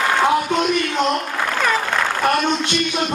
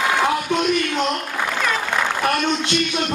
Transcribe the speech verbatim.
A Torino hanno ucciso il